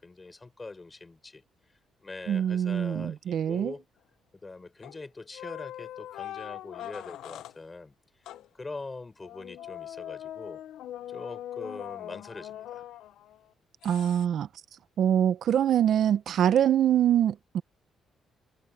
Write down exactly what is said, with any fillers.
굉장히 성과 중심지 의 음 네. 회사이고 그다음에 굉장히 또 치열하게 또 경쟁하고 이래야 될 것 같은 그런 부분이 좀 있어 가지고 쪼끔 망설여집니다. 아. 어 그러면은 다른